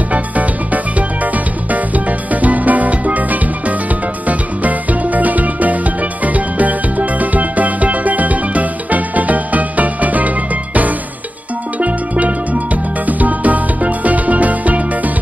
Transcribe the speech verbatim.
(no speech)